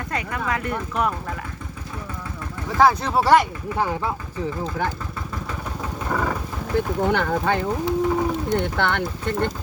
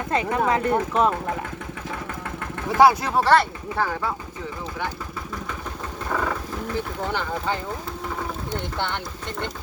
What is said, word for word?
ใส่คำว่าลืมกล้องแล้วล่ะมาทางชื่อพวกก็ได้ทางไหนเปล่าชื่อพวกก็ได้เป็นตัวหน้าไทยโอ้ยใหญ่ตาเช่นนี้